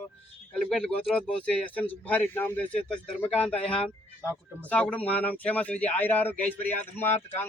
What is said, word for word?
కలిమిగండ్ల గోత్రోద్భవసే SN Subbareddy నామదేశే తస్ ధర్మకాంతయ సకుటుంబ క్షేమ శ్రీ ఆయురారోగ్య ఐశ్వర్య ధర్మార్థ